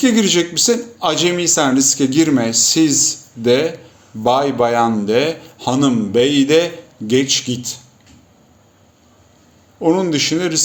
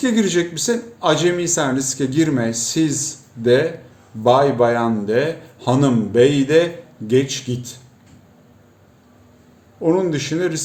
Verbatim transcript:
Riske girecek misin? Acemiysen riske girme. Siz de, bay bayan de, hanım bey de geç git. Onun dışında risk